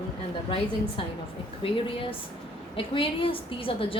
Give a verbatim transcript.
and the rising sign of Aquarius. Aquarius, these are the